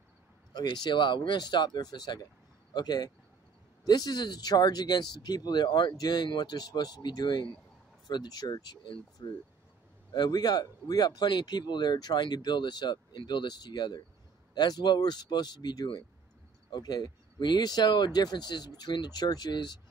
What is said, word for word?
Okay, say loud. We're going to stop there for a second. Okay. This is a charge against the people that aren't doing what they're supposed to be doing for the church and for... Uh, we got we got plenty of people that are trying to build us up and build us together. That's what we're supposed to be doing. Okay? We need to settle our differences between the churches